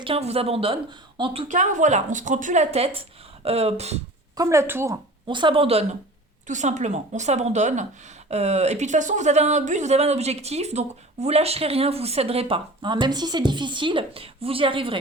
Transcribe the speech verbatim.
quelqu'un vous abandonne. En tout cas, voilà, on se prend plus la tête. Euh, pff, comme la tour, on s'abandonne. Tout simplement, on s'abandonne. Euh, et puis de toute façon, vous avez un but, vous avez un objectif, donc vous lâcherez rien, vous ne céderez pas. Hein. Même si c'est difficile, vous y arriverez.